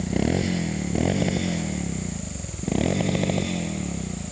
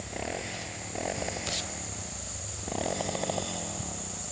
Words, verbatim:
(no speech)